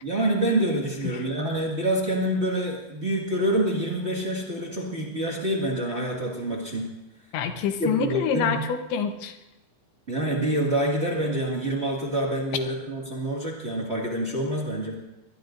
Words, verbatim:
Yani ben de öyle düşünüyorum. Yani hani biraz kendimi böyle büyük görüyorum da yirmi beş yaş da öyle çok büyük bir yaş değil bence hani hayata atılmak için. Yani kesinlikle daha çok genç. Yani bir yıl daha gider bence yani yirmi altıda ben bir öğretmen olsam ne olacak ki yani fark eden bir şey olmaz bence.